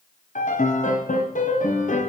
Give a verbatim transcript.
(no speech)